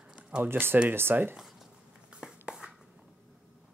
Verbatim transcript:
I'll just set it aside.